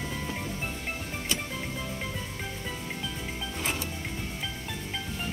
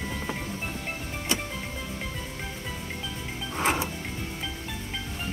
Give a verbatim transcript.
(no speech)